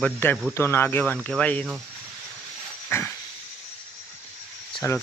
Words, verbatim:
બધાય ભૂતોના આગેવાન કહેવાય એનું. ચાલો